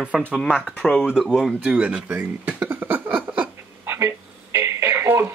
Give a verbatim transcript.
in front of a Mac Pro that won't do anything. I mean, it, it would